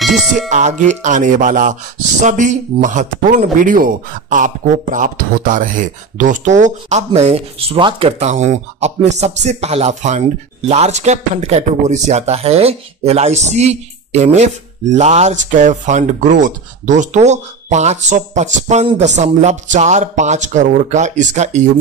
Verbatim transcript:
जिससे आगे आने वाला सभी महत्वपूर्ण वीडियो आपको प्राप्त होता रहे। दोस्तों अब मैं शुरुआत करता हूं। अपने सबसे पहला fund large cap fund category से आता है L I C M F large cap fund growth. दोस्तों पांच सौ पचपन दशमलव चार पांच करोड़ का इसका